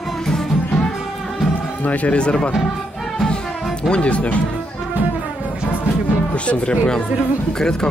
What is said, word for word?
Noi ce rezervat. Unde ești? Nu știu să întrebăm. Cred că